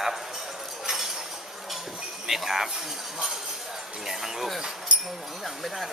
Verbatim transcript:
ครับเมธครับเป็นไงบ้างลูกมองอย่างไม่ได้